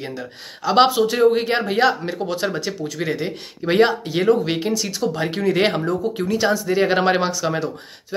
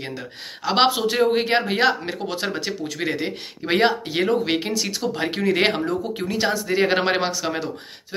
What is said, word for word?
के अंदर। अब आप सोच रहे होगे कि यार भैया, मेरे को बहुत सारे बच्चे पूछ भी रहे थे कि भैया ये लोग वेकेंट सीट्स को भर क्यों नहीं रहे, हम लोगों को क्यों नहीं चांस दे रहे अगर हमारे मार्क्स कम है तो।